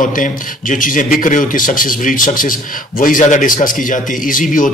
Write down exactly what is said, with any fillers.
होते हैं, जो चीजें बिक रही होती है सक्सेस ब्रीड सक्सेस, वही ज्यादा डिस्कस की जाती है, इजी भी होती है।